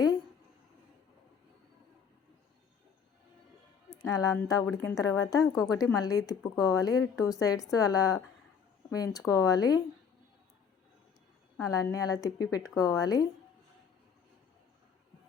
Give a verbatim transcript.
అలా అంతా ఉడికిన తర్వాత ఒక్కొక్కటి మళ్ళీ తిప్పుకోవాలి. టూ సైడ్స్ అలా వేయించుకోవాలి. అలా అన్నీ అలా తిప్పి పెట్టుకోవాలి.